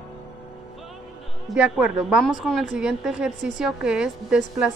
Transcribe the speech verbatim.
De acuerdo, vamos con el siguiente ejercicio, que es desplazar